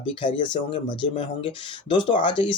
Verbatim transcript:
भी खैरियत से होंगे, मज़े में होंगे। दोस्तों आज इस